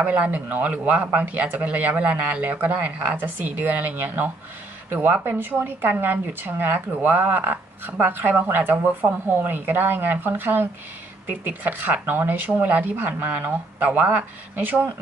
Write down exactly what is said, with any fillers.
เวลาหนึ่งเนาะหรือว่าบางทีอาจจะเป็นระยะเวลานานแล้วก็ได้นะคะอาจจะสี่เดือนอะไรเงี้ยเนาะหรือว่าเป็นช่วงที่การงานหยุดชะงักหรือว่าบางใครบางคนอาจจะ work from home อะไรอย่างนี้ก็ได้งานค่อนข้างติดติดขัดขัดเนาะในช่วงเวลาที่ผ่านมาเนาะแต่ว่าในช่วง